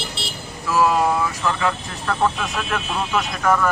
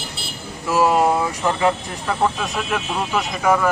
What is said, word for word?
তো সরকার চেষ্টা করতেছে যে দ্রুত সেটার